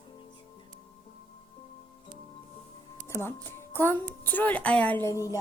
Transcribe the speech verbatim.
Tamam. Kontrol ayarlarıyla